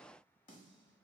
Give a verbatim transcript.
(no speech)